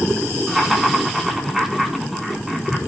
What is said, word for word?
(no speech)